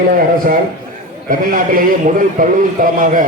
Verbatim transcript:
அரசால் தமிழ்நாட்டிலேயே முதல் பல்லுயிர் தளமாக